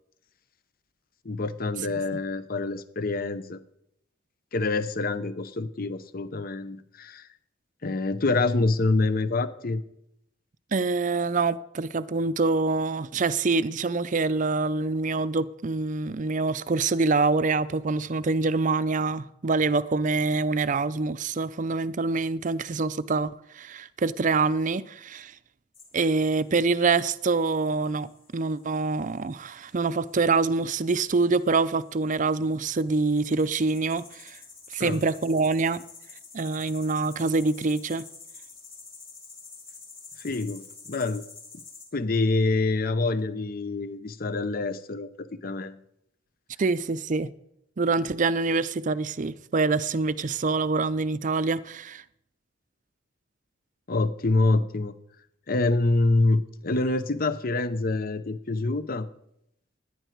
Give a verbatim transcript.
Sì, sì. Importante fare l'esperienza, che deve essere anche costruttivo, assolutamente. Eh, tu Erasmus non ne hai mai fatti? Eh, no, perché appunto, cioè sì, diciamo che il, il mio, do- mm, il mio scorso di laurea, poi quando sono andata in Germania, valeva come un Erasmus, fondamentalmente, anche se sono stata per tre anni. E per il resto no, non ho, non ho fatto Erasmus di studio, però ho fatto un Erasmus di tirocinio, Ah, sempre a Colonia, eh, in una casa editrice. figo, bello. Quindi ha voglia di, di stare all'estero praticamente. Sì, sì, sì, durante gli anni universitari sì, poi adesso invece sto lavorando in Italia. Ottimo, ottimo. Ehm, e l'università a Firenze ti è piaciuta?